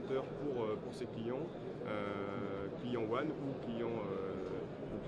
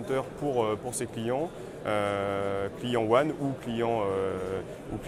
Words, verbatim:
Pour, pour ses clients, euh, client One ou client, euh, ou